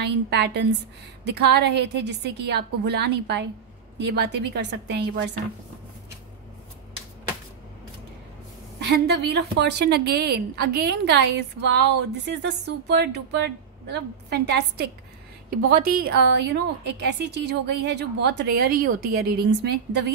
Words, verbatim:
Line patterns दिखा रहे थे जिससे कि आपको भुला नहीं पाए, ये बातें भी कर सकते हैं ये person. And the wheel of Fortune again again guys, wow this is the super duper मतलब फैंटास्टिक। ये बहुत ही यू नो एक ऐसी चीज हो गई है जो बहुत रेयर ही होती है रीडिंग्स में। द